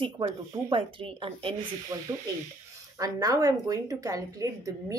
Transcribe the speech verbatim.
equal to two by three and n is equal to eight. And now I am going to calculate the mean